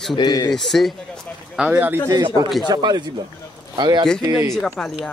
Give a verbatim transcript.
Sous T V C. En réalité, ok. En réalité,